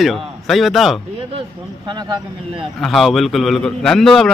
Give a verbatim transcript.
जो सही बताओ। ये तो खाना खा के मिल रहे हैं। हाँ बिल्कुल बिल्कुल, रन दो अब।